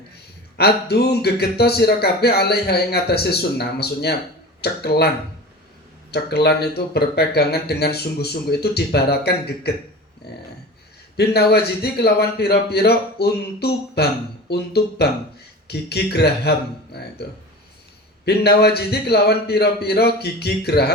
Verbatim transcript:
Adu gegeto sira kabeh alaiha ing atase sunnah, maksudnya cekelan. Cekelan itu berpegangan dengan sungguh-sungguh, itu diibaratkan geget. Ya. Bin nawajidi kelawan pira-pira untubam, untubam, gigi geraham. Nah itu. Bin nawajidi kelawan pira-pira gigi geraham.